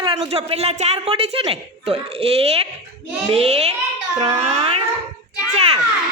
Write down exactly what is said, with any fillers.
કરવાનું જો પહેલા ચાર કોડી છે ને તો એક બે ત્રણ ચાર